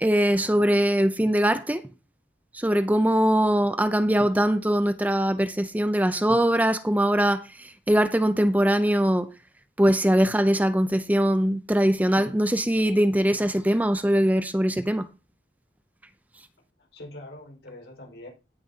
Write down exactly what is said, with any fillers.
eh, sobre el fin del arte, sobre cómo ha cambiado tanto nuestra percepción de las obras, cómo ahora el arte contemporáneo pues se aleja de esa concepción tradicional. No sé si te interesa ese tema o suele leer sobre ese tema. Sí, claro, me interesa también.